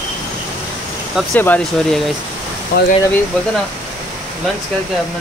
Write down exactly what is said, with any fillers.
तब से बारिश हो रही है गाइस। और गाइस अभी बोलते ना लंच करके अपना